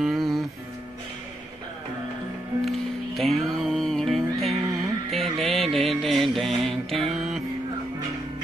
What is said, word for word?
Ding, ding, ding, ding, ding, ding, ding.